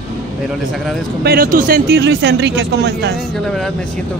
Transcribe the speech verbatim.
Pero les agradezco mucho. Pero tu sentir, Luis Enrique, ¿cómo estás? Bien, yo la verdad me siento